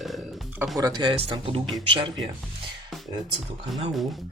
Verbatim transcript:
Akurat ja jestem po długiej przerwie co do kanału,